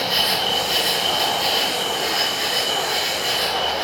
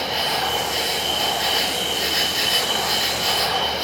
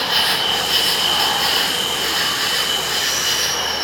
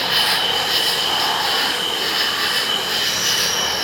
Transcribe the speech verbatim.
(no speech)